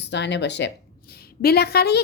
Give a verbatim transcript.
دوستان باشه. بالاخره